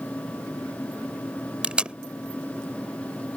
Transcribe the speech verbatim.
(no speech)